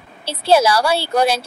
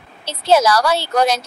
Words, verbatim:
इसके अलावा एक और